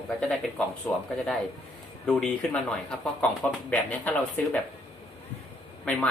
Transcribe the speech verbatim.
ก็จะได้เป็นกล่องสวมก็จะได้ดูดีขึ้นมาหน่อยครับเพราะกล่องพอแบบนี้ถ้าเราซื้อแบบใหม่